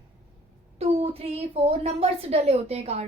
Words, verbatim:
to three four numbers डले होते हैं कार्ड